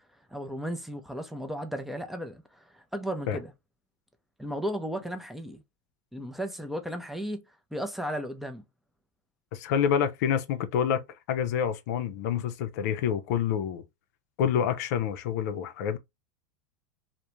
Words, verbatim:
او رومانسي وخلاص والموضوع عدى على كده، لا ابدا، اكبر من فاهم. كده. الموضوع جواه كلام حقيقي، المسلسل جواه كلام حقيقي بيأثر على اللي قدامه. بس خلي بالك، في ناس ممكن تقول لك حاجة زي عثمان ده مسلسل تاريخي وكله كله أكشن وشغل وحاجات